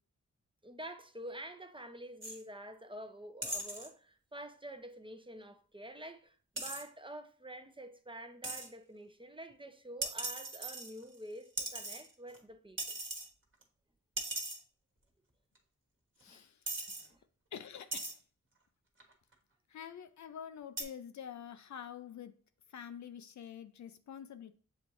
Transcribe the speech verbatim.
That's true, and the families gives us our, our first uh, definition of care. Like, but uh, friends expand that definition. Like they show us a new ways to connect with the people. Have you ever noticed uh, how with family we shared responsibility?